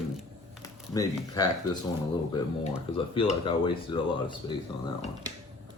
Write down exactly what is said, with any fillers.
maybe pack this one a little bit more because I feel like I wasted a lot of space on that one.